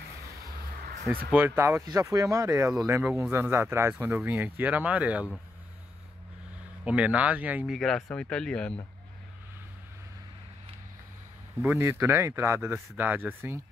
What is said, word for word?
Esse portal aqui já foi amarelo. Eu lembro alguns anos atrás, quando eu vim aqui, era amarelo. Homenagem à imigração italiana. Bonito, né? A entrada da cidade assim.